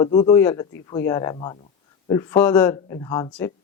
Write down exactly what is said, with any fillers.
Wadudu Ya Latifu Ya Rahmanu will further enhance it.